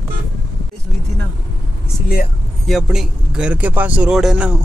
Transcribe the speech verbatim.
हुई थी ना, इसलिए ये अपनी घर के पास रोड है ना